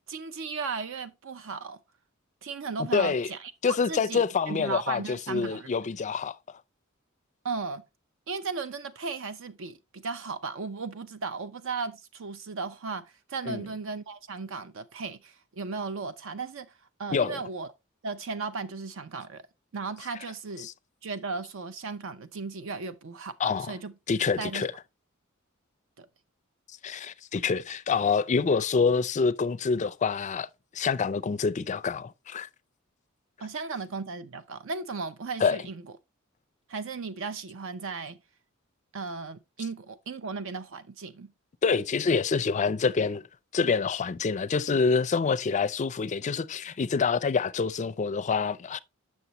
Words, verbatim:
经济越来越不好，听很多朋友讲，就是在这方面的话，就是有比较好。嗯，因为在伦敦的配还是比比较好吧，我我不知道，我不知道厨师的话，在伦敦跟在香港的配有没有落差，但是呃，因为我的前老板就是香港人，然后他就是觉得说香港的经济越来越不好，哦、所以就的确的确。的确，呃，如果说是工资的话，香港的工资比较高。哦，香港的工资还是比较高。那你怎么不会去英国？还是你比较喜欢在呃英国英国那边的环境？对，其实也是喜欢这边这边的环境了，就是生活起来舒服一点。就是你知道，在亚洲生活的话，